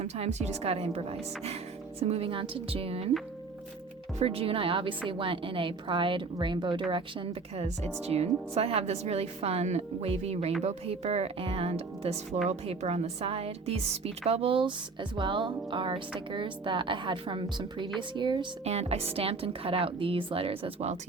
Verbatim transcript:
Sometimes you just gotta improvise. So moving on to June. For June, I obviously went in a Pride rainbow direction because it's June. So I have this really fun wavy rainbow paper and this floral paper on the side. These speech bubbles as well are stickers that I had from some previous years, and I stamped and cut out these letters as well to